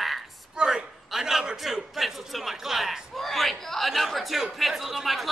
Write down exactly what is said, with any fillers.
ass. Bring a number two pencil to my class. Bring a number two pencil to my class.